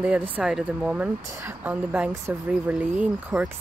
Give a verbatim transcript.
the other side at the moment, on the banks of River Lee in Cork